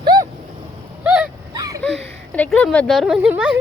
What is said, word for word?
Reklamador mo naman.